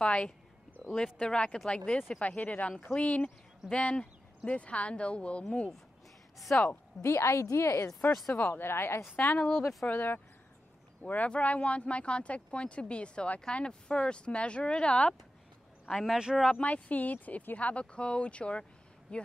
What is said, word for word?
I lift the racket like this, if I hit it unclean, then this handle will move. So the idea is, first of all, that I, I stand a little bit further wherever I want my contact point to be. So I kind of first measure it up. I measure up my feet. If you have a coach or